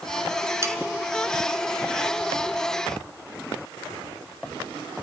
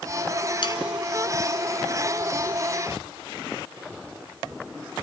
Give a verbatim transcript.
(no speech)